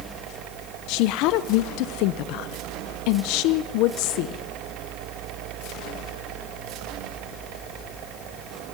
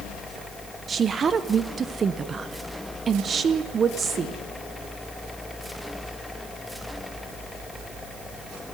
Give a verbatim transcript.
She had a week to think about it, and she would see.